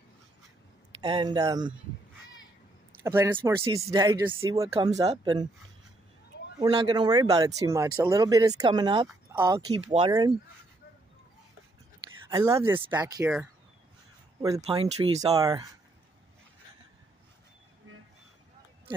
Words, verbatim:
And um, I planted some more seeds today, just see what comes up, and we're not going to worry about it too much. A little bit is coming up. I'll keep watering. I love this back here where the pine trees are.